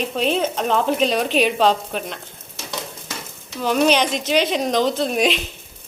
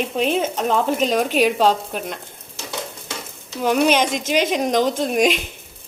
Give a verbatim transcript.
అయిపోయి లోపలికి వెళ్ళే వరకు ఏడుపు ఆపుకున్నా. మమ్మీ ఆ సిచ్యువేషన్ నవ్వుతుంది.